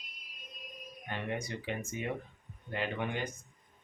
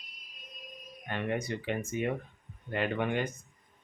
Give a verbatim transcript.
And guys, you can see your red one, guys.